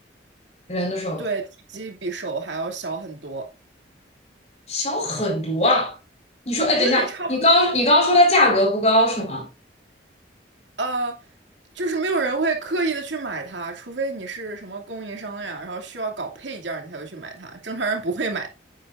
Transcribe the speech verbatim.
人的手。对，体积比手还要小很多。小很多啊！你说，哎，等一下，你刚你刚刚说它价格不高是吗？呃，就是没有人会刻意的去买它，除非你是什么供应商呀，然后需要搞配件儿，你才会去买它，正常人不会买。